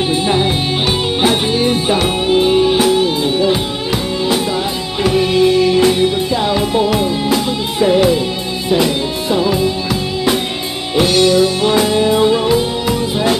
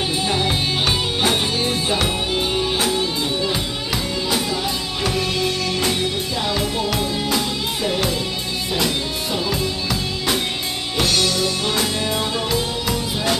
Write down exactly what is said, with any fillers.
Sad song. Every rose has